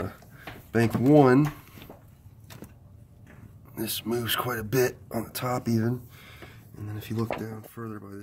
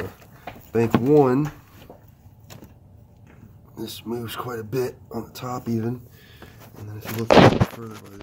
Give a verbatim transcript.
I think one, this moves quite a bit on the top even. And then if you look a little further by